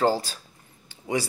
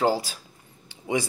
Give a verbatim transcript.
was